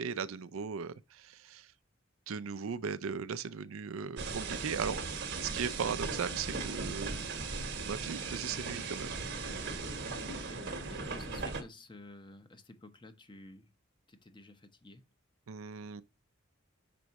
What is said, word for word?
et là de nouveau, heu, de nouveau, beh, de là c'est devenu, heu, compliqué. Alors, ce qui est paradoxal, c'est que ma fille faisait ses nuits quand même. Comment ça se fait qu'à ce à cette époque-là, tu tu étais déjà fatigué? Mmh.